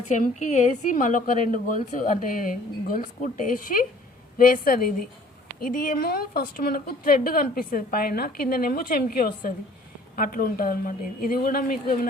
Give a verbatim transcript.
చెంకి వేసి మళ్ళొక రెండు గొలుసు అంటే గొలుసు కుట్టేసి వేస్తుంది. ఇది ఇది ఏమో ఫస్ట్ మనకు థ్రెడ్ కనిపిస్తుంది పైన, కిందనేమో చెంకి వస్తుంది, అట్లా ఉంటుంది అనమాట. ఇది కూడా మీకు